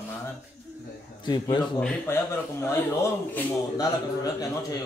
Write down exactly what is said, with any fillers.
Sí, pues. Y lo cogí para allá, pero como hay lodo, como da la casualidad que anoche